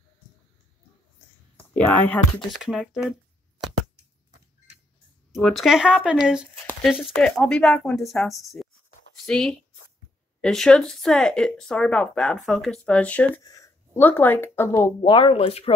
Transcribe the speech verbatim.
Yeah, I had to disconnect it. What's gonna happen is this is gonna. I'll be back when this has to see. See, it should say. It, sorry about bad focus, but it should look like a little wireless program.